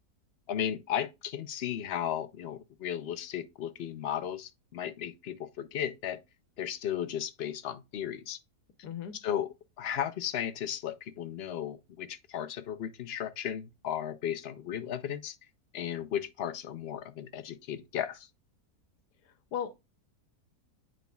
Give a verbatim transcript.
I mean, I can see how, you know, realistic looking models might make people forget that they're still just based on theories. Hmm. So, how do scientists let people know which parts of a reconstruction are based on real evidence and which parts are more of an educated guess? Well,